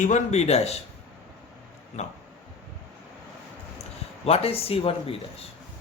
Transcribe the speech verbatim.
C one B dash. Now, what is C one B dash?